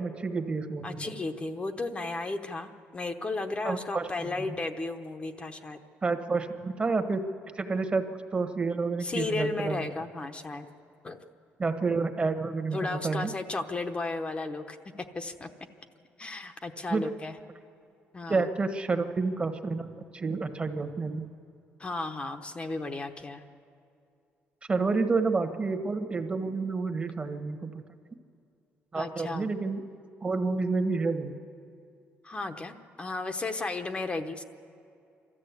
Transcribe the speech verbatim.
अच्छी की थी इस मूवी अच्छी को। की थी, वो तो नया ही था। मेरे को लग रहा है हाँ उसका फर्स्ट पहला ही मूवी, डेब्यू मूवी था शायद। शायद फर्स्ट मूवी था, या फिर इससे पहले शायद कुछ तो सीरियल वगैरह किए थे सीरियल शायद में पहले, रहेगा हाँ शायद। या फिर एड वगैरह में, थोड़ा तो पता उसका नहीं। शायद चॉकलेट बॉय वाला लुक है इसमें। अच्छा लुक है। हाँ एक्ट्रेस शर्वरी भी काफी है ना, अच्छी अच्छा किया उसने भी। हाँ हाँ उसने भी बढ़िया किया। शर्वरी तो है ना, बाकी एक और एक दो मूवी में वो है शायद, मेरे को पता नहीं, नाम याद अच्छा नहीं, लेकिन और मूवीज में भी है वो। हाँ क्या। हाँ वैसे साइड में रहेगी।